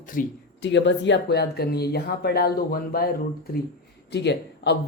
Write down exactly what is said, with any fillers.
Three. ठीक है, बस ये आपको याद करनी है। यहाँ पर डाल दो वन बाय रूट थ्री। ठीक है, अब